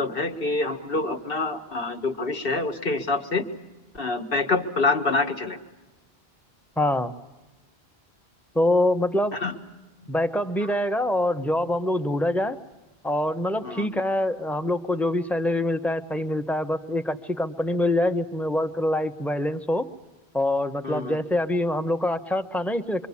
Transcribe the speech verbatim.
मतलब है कि हम लोग अपना अ, जो भविष्य है उसके हिसाब से अ, बैकअप प्लान बना के चलें, हाँ, तो है मतलब ना? बैकअप भी रहेगा और जॉब हम लोग ढूंढा जाए। और मतलब हाँ, ठीक है, हम लोग को जो भी सैलरी मिलता है सही मिलता है, बस एक अच्छी कंपनी मिल जाए जिसमें वर्क लाइफ बैलेंस हो। और हुँ, मतलब हुँ। जैसे अभी हम लोग का अच्छा था ना इसमें